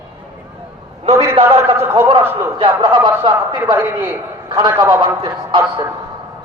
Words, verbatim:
নবীর দাদার কাছে খবর আসলো যে আব্রাহা বাদশাহ হাতির বাহিনী নিয়ে খানা কাবা বানতে আসছেন।